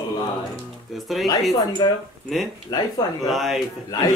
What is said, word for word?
라이프. 스트레이 키즈 라이프 아닌가요? 네? 라이프 아닌가요? 라이프. 라이프.